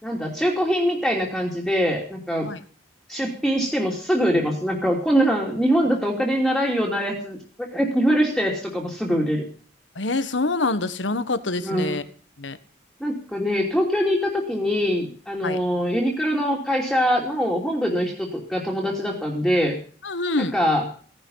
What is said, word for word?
なんだ、中古品みたいな感じで、なんか、はい。出品してもすぐ売れます。なんか、こんな、日本だとお金にならんようなやつ、着古したやつとかもすぐ売れる。えー、そうなんだ。知らなかったですね。うん。ね。なんかね、東京にいた時に、あはい。の、ユニクロの会社の本部の人とが友達だったんで、なんうんうん。か、